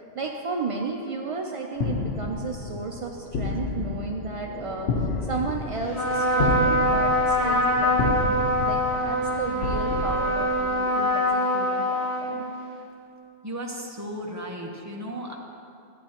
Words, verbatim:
Like for many viewers, I think it becomes a source of strength knowing that uh, someone else is struggling but stays independent. Like that's the real power of YouTube as a human platform. You are so right. You know,